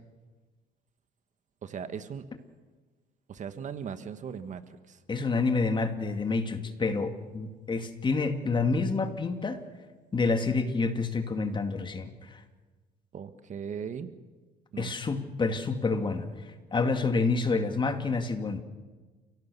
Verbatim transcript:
O sea, es un, o sea, es una animación sobre Matrix. Es un anime de, de, de Matrix, pero es, tiene la misma pinta de la serie que yo te estoy comentando recién. Ok. Es súper, súper buena. Habla sobre el inicio de las máquinas y bueno,